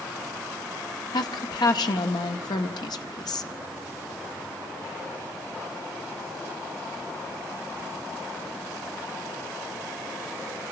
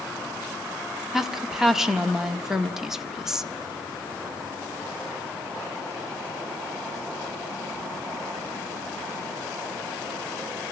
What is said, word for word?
Have compassion on my infirmities for his sake.